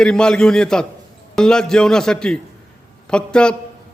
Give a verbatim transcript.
माल घेऊन येतात. त्यांना जेवणासाठी फक्त